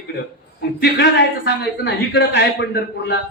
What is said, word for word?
तिकडं तिकडं जायचं सांगायचं ना, इकडं काय पंढरपूरला